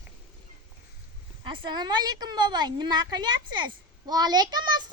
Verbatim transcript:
Assalomu alaykum bobay, nima qilyapsiz? Va alaykum assalom.